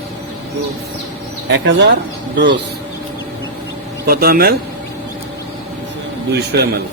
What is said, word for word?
এক হাজার ডোজ কত এম এল দুইশো এম এল